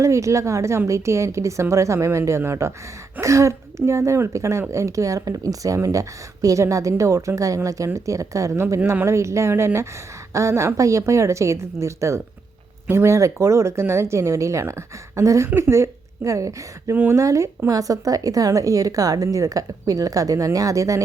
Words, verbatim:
വീട്ടിലെ card complete ചെയ്യാൻ എനിക്ക് ഡിസംബർ സമയം വേണ്ടി വന്നു കേട്ടോ. കാരണം ഞാൻ തന്നെ വിളിപ്പിക്കണം, എനിക്ക് വേറെ പിന്നെ ഇൻസ്റ്റാഗ്രാമിൻ്റെ പേജുണ്ട്, അതിൻ്റെ ഓർഡറും കാര്യങ്ങളൊക്കെയാണ്, തിരക്കായിരുന്നു. പിന്നെ നമ്മളെ വീട്ടിലായതുകൊണ്ട് തന്നെ പയ്യെ പയ്യോടെ ചെയ്ത് തീർത്തത്. ഇപ്പോൾ ഞാൻ റെക്കോർഡ് കൊടുക്കുന്നത് ജനുവരിയിലാണ്. അന്നേരം ഇത് ഒരു മൂന്നാല് മാസത്തെ ഇതാണ് ഈ ഒരു കാർഡിൻ്റെ ഇത് പിന്നിലെ കഥ എന്ന് പറഞ്ഞാൽ ആദ്യം തന്നെ